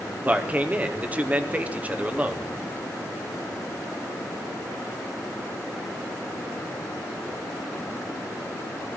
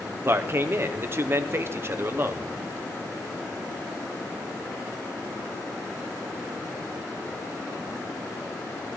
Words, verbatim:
Clark came in, and the two men faced each other alone.